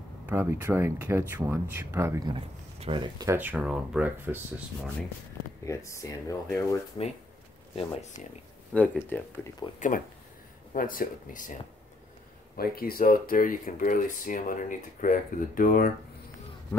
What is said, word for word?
Probably try and catch one. She's probably gonna try to catch her own breakfast this morning. I got Samuel here with me. Yeah, my Sammy. Look at that pretty boy. Come on. Come on, sit with me, Sam. Mikey's out there. You can barely see him underneath the crack of the door.